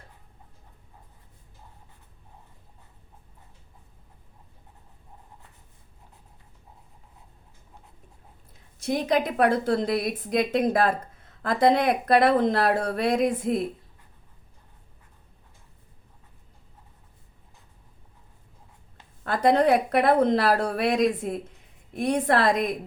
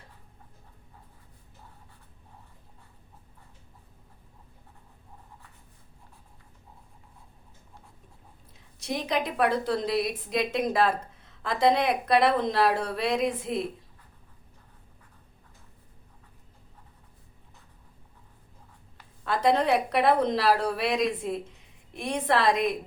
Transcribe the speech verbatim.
చీకటి పడుతుంది. It's getting dark. అతనే ఎక్కడ ఉన్నాడు? Where is he? అతను ఎక్కడ ఉన్నాడు? Where is he? ఈసారి